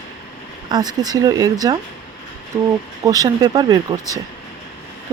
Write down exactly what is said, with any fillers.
আজকে ছিল এক্সাম, তো কোশ্চেন পেপার বের করছে।